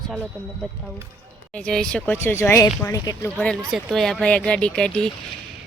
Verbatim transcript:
ચાલો તમને બતાવું. જોઈ શકો છો જો અહીંયા પાણી કેટલું ભરેલું છે, તોય આ ભાઈએ ગાડી કાઢી